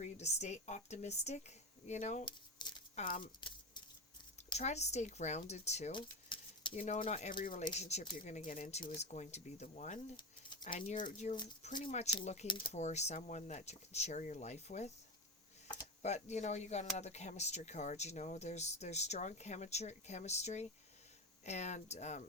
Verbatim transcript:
for you to stay optimistic, you know. Um, try to stay grounded too. You know, not every relationship you're going to get into is going to be the one. And you're, you're pretty much looking for someone that you can share your life with. But, you know, you got another chemistry card, you know. There's there's strong chemistry, chemistry and um,